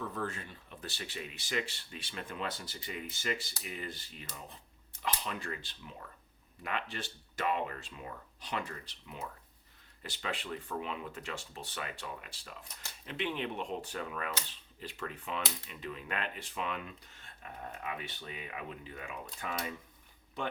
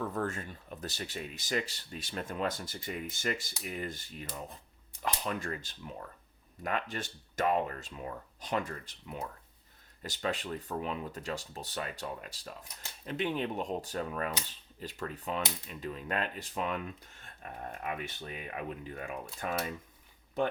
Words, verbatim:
version of the six eighty-six. The Smith and Wesson six eighty-six is, you know, hundreds more. Not just dollars more, hundreds more. Especially for one with adjustable sights, all that stuff. And being able to hold seven rounds is pretty fun, and doing that is fun. Uh, obviously, I wouldn't do that all the time. But